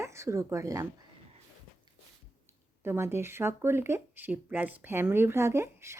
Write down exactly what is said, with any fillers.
শুরু করলাম। তোমাদের সকলকে শিবরাজ ফ্যামিলি ব্লগে